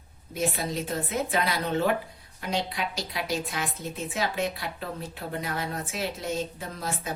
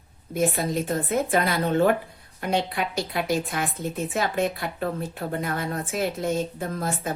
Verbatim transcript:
બેસન લીધો છે, ચણાનો લોટ અને ખાટી ખાટી છાશ લીધી છે. આપણે ખાટો મીઠો બનાવવાનો છે એટલે એકદમ મસ્ત